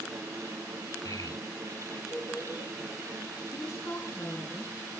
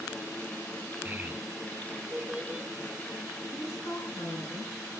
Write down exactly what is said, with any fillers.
Please stop driving.